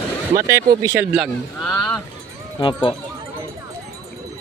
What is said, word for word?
Matepo Official Vlog. Ah. Opo.